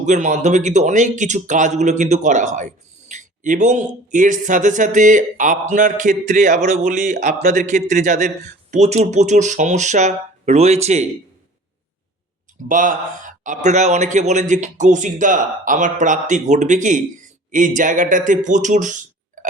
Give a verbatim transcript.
যোগের মাধ্যমে কিন্তু অনেক কিছু কাজগুলো কিন্তু করা হয়। এবং এর সাথে সাথে আপনার ক্ষেত্রে আবারও বলি, আপনাদের ক্ষেত্রে যাদের প্রচুর প্রচুর সমস্যা রয়েছে, বা আপনারা অনেকে বলেন যে কৌশিকদা আমার প্রাপ্তি ঘটবে কি, এই জায়গাটাতে প্রচুর